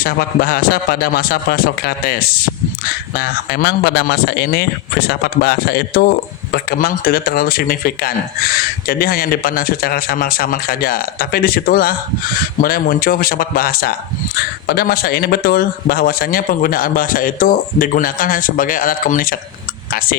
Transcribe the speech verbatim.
filsafat bahasa pada masa Prasokrates. Nah, memang pada masa ini filsafat bahasa itu berkembang tidak terlalu signifikan. Jadi hanya dipandang secara samar-samar saja. Tapi disitulah mulai muncul filsafat bahasa. Pada masa ini betul bahwasannya penggunaan bahasa itu digunakan hanya sebagai alat komunikasi.